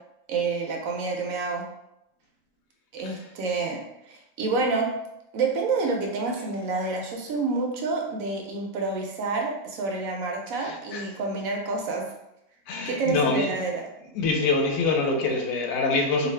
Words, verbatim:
eh, la comida que me hago. Este, y bueno, depende de lo que tengas en la heladera. Yo soy mucho de improvisar sobre la marcha y combinar cosas. ¿Qué tenés en No, la mi, heladera? mi frigorífico no lo quieres ver. Ahora mismo